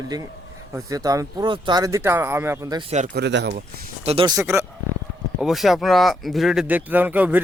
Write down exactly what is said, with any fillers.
Building হচ্ছে। তো আমি পুরো চারিদিকটা আমি আপনাদের শেয়ার করে দেখাবো। তো দর্শকরা অবশ্যই আপনারা ভিডিওটি দেখতে থাকুন। কেউ